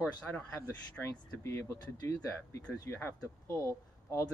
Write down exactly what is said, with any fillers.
course, I don't have the strength to be able to do that because you have to pull all the